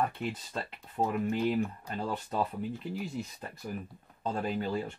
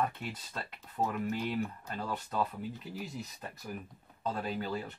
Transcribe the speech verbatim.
arcade stick for MAME and other stuff. I mean, you can use these sticks on other emulators